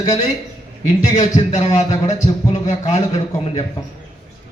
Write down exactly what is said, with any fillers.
కానీ ఇంటికి వచ్చిన తర్వాత కూడా చెప్పులుగా కాళ్ళు కడుక్కోమని చెప్తాం.